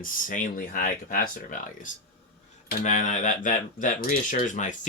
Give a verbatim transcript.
insanely high capacitor values. And then I, that, that, that reassures my